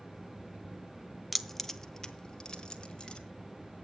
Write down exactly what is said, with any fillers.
(no speech)